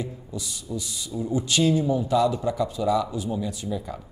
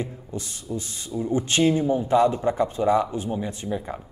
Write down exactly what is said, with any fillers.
os, os, o, o time montado para capturar os momentos de mercado.